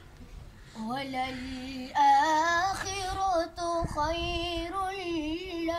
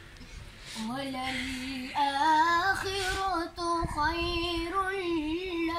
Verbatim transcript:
وللآخرة خير